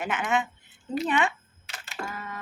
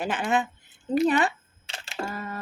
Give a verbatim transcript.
Enak lah. Minyak. Uh,